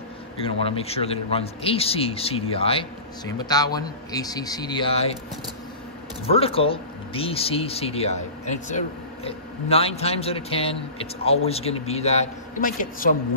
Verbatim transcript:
You're going to want to make sure that it runs A C C D I. Same with that one, A C C D I. Vertical D C C D I. And it's a, nine times out of ten, it's always going to be that. You might get some